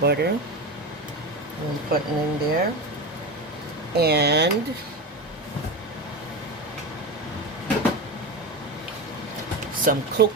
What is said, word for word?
butter I'm putting in there, and some coconut